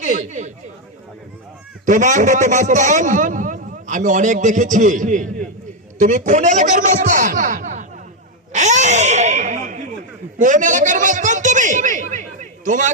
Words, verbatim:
তোমার মতো মাস্তান আমি অনেক দেখেছি। তুমি কোন এলাকার মাস্তান? কোন এলাকার মাস্তান তুমি? তোমার